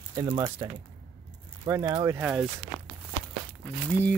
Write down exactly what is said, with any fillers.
in the Mustang. Right now it has really